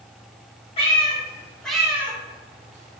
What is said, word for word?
(no speech)